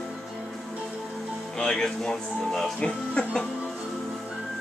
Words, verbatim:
Well, I guess once is enough.